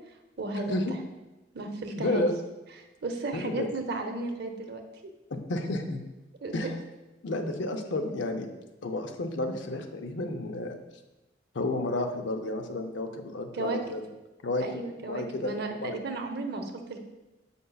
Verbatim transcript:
وهدوء. ما قفلتهاش. بص الحاجات مزعلاني لغاية دلوقتي بجد. لا ده في اصلا يعني، هو اصلا كلاب الفراخ تقريبا آه، هو مراحل برضه، يعني مثلا كوكب الارض بعد كده كواكب. كواكب ايوه وبعد كواكب، ما كده انا وبعد تقريبا عمري ما وصلت